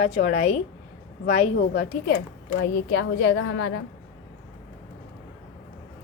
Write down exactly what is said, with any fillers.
का चौड़ाई y होगा, ठीक है। तो आइए क्या हो जाएगा हमारा,